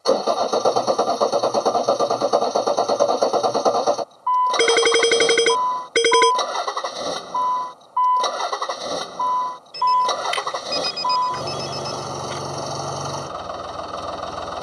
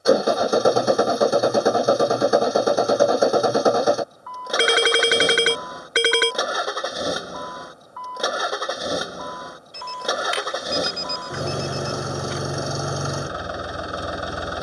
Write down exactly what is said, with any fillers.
(no speech)